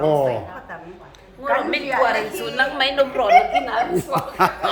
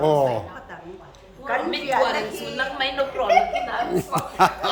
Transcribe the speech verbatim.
Oh. Kami kuarenta, nag may no problem kinalas.